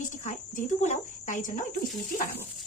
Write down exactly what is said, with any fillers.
মিষ্টি খায় যেহেতু পোলাও, তাই জন্য একটু মিষ্টি মিষ্টি বানাবো।